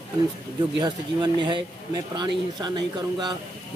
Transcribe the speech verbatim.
जो गृहस्थ जीवन में है, मैं प्राणी हिंसा नहीं करूँगा।